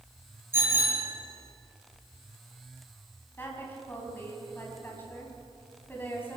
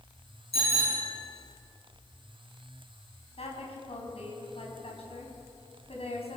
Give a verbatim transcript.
That actually probably was captured. But there's